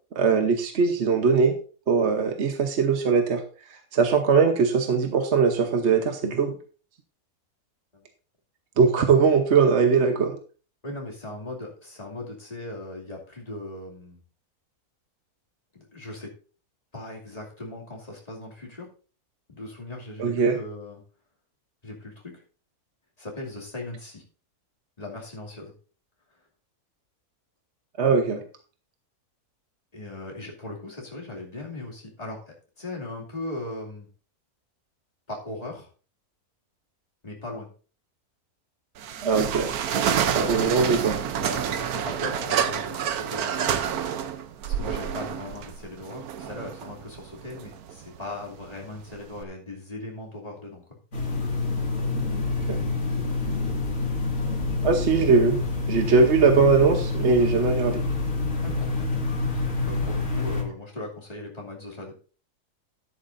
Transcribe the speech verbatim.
Heu, l'excuse qu'ils ont donnée pour, heu, effacer l'eau sur la terre. Sachant quand même que soixante-dix pour cent de la surface de la terre, c'est de l'eau. Donc comment on peut en arriver là, quoi? Oui, non, mais c'est en mode c'est en mode, tu sais, heu, il y a plus de, mmh, je sais pas exactement quand ça se passe dans le futur. De souvenir, j'ai j'ai plus OK. le j'ai plus le truc. Ça s'appelle The Silent Sea, la mer silencieuse Ah OK. et heu et j'ai pour le coup, cette série, j'avais bien aimé aussi. Alors, elle tu sais, elle est un peu, hem, pas horreur, mais pas loin. Ah OK. C'est mélanger, quoi. Parce que moi, j'aime pas énormément les séries d'horreur. Celle-là, elle tombe un peu sur ce thème, mais c'est pas vraiment une série d'horreur. Il y a des éléments d'horreur dedans, quoi. OK. Ah si, je l'ai vu. J'ai déjà vu la bande annonce, mais j'ai jamais regardé. D'accord. Bah, pour le coup, heu, moi, je te la conseille, elle est pas mal, The Shade.